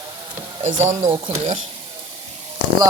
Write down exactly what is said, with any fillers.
Ezan da okunuyor. Allah